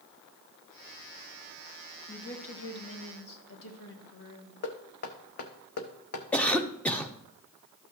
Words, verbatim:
You drifted your dominions a different room.